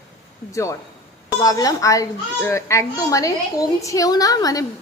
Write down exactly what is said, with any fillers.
জ্বর। ভাবলাম আর একদম মানে কমছেও না, মানে